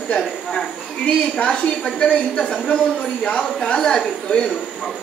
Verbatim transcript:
ಇಡೀ ಕಾಶಿ ಪಟ್ಟಣ ಇಂಥ ಸಂಭ್ರಮವನ್ನು ನೋಡಿ ಯಾವ ಕಾಲ ಆಗಿತ್ತೋ ಏನೋ.